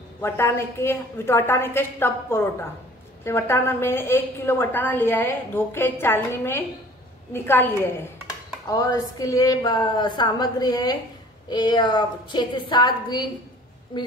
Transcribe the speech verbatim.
वटाने के वटाने के स्टफ परोठा। तो वटाना मैंने एक किलो वटाना लिया है, धो के चालनी में निकाल लिया है। और इसके लिए सामग्री है छः से सात ग्रीन